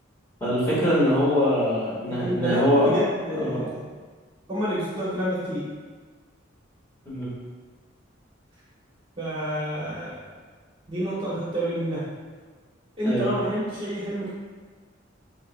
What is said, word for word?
فالفكرة ان هو ان إن البنات هو بجد اه آه، هم اللي بيصدروا الكلام ده كتير. مم. ف دي النقطة اللي خدت بالي منها. انت بقى ايوه. ما حلمتش اي حلم